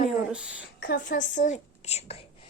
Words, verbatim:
Kafası çıkıyor.